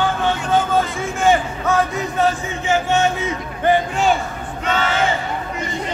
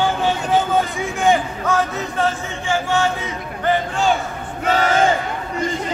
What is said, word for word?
Όλος δρόμος είναι αντίσταση και πάλι εμπρός.